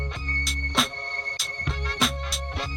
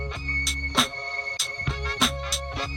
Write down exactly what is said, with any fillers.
(no speech)